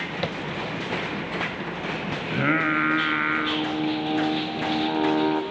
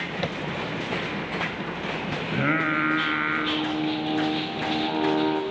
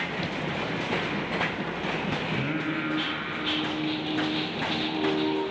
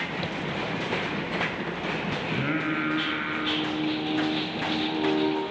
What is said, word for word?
(no speech)